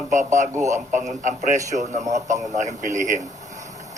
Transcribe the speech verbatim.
Babago ang, ang presyo ng mga pangunahing bilihin.